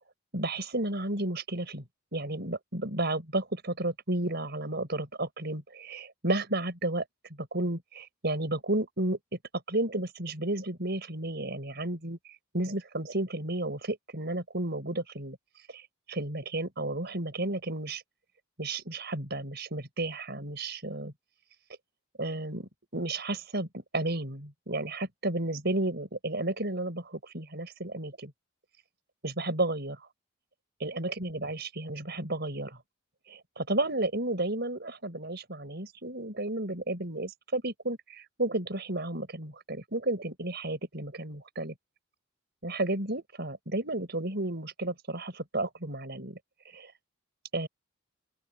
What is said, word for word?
باحس إن أنا عندي مشكلة فيه، يعني ب ب باخد فترة طويلة على ما أقدر أتأقلم، مهما عدّى وقت باكون يعني باكون م اتأقلمت بس مش بنسبة مية في المية يعني عندي نسبة خمسين في المية وافقت إن أنا أكون موجودة في ال في المكان أو أروح المكان، لكن مش مش مش حابة، مش مرتاحة، مش آمم، مش حاسة بأمان، يعني حتى بالنسبة لي الأماكن اللي أنا باخرج فيها نفس الأماكن، مش باحب أغيّرها، الأماكن اللي باعيش فيها مش باحب أغيّرها. فطبعًا لإنه دايمًا إحنا بنعيش مع ناس ودايمًا بنقابل ناس، فبيكون ممكن تروحي معاهم مكان مختلف، ممكن تنقلي حياتِك لمكان مختلف، الحاجات دي فدايمًا بتواجهني مشكلة بصراحة في التأقلم على ال